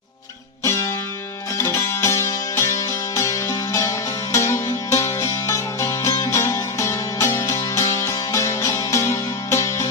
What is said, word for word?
(no speech)